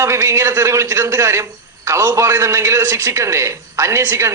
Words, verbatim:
ഇങ്ങനെ തെറി വിളിച്ചിട്ട് എന്ത് കാര്യം? കളവ് പറയുന്നുണ്ടെങ്കിൽ ശിക്ഷിക്കണ്ടേ, അന്വേഷിക്കണ്ടേ?